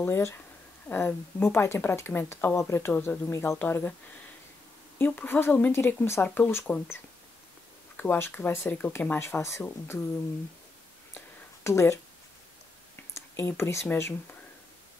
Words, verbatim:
ler. Uh, o meu pai tem praticamente a obra toda do Miguel Torga. Eu provavelmente irei começar pelos contos, porque eu acho que vai ser aquilo que é mais fácil de, de ler. E por isso mesmo